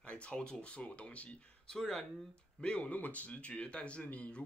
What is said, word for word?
来操作所有东西。虽然没有那么直觉，但是你如